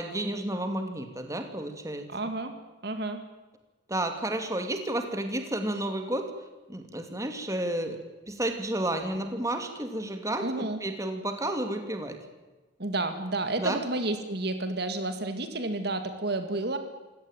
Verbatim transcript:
денежного магнита, да, получается? Мгм, мгм. Так, хорошо. Есть у вас традиция на Новый год, м, знаешь, э, писать желания на бумажке, зажигать, вот Мгм. пепел в бокал и выпивать? Да, да, это вот в Да? моей семье, когда я жила с родителями, да, такое было.